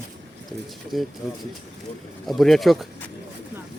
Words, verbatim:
тридцять п'ять, тридцять. А бурячок?